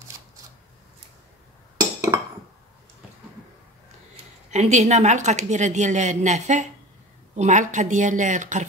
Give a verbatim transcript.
عندي هنا معلقه كبيره ديال النافع ومعلقه ديال القرفه